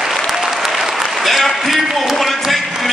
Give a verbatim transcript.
There are people who want to take